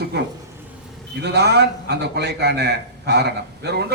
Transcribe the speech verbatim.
இதுதான் அந்த கொலைக்கான காரணம். வேற ஒன்று